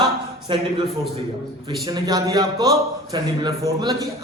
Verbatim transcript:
Centimetre force दिया। Question ने क्या दिया आपको? सेंटीमीटर फोर्स, मतलब कि